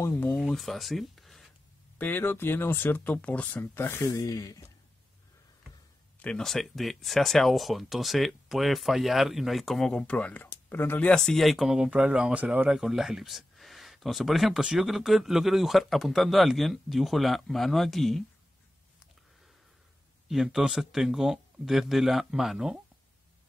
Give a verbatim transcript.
muy muy fácil, pero tiene un cierto porcentaje de, de no sé, de se hace a ojo, entonces puede fallar y no hay cómo comprobarlo. Pero en realidad sí hay cómo comprobarlo, lo vamos a hacer ahora con las elipses. Entonces, por ejemplo, si yo lo, lo quiero dibujar apuntando a alguien, dibujo la mano aquí, y entonces tengo desde la mano